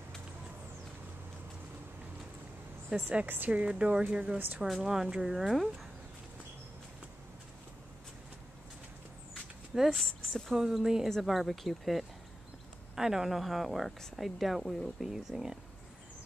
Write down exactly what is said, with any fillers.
This exterior door here goes to our laundry room. This supposedly is a barbecue pit. I don't know how it works. I doubt we will be using it.